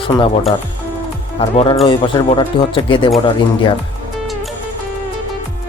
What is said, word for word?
সোনা বর্ডার, আর বর্ডারের ওই পাশের বর্ডারটি হচ্ছে গেদে বর্ডার ইন্ডিয়ার।